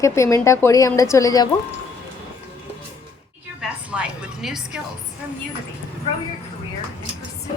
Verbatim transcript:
পেমেন্টটা করেই আমরা চলে যাব।